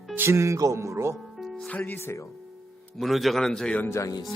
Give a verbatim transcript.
긴 검으로 살리세요. 무너져가는 저 연장이